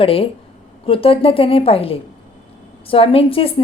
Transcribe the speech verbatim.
कडे कृतज्ञतेने पाहिले. स्वामींची